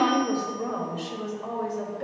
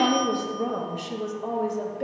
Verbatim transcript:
family was grown. She was always a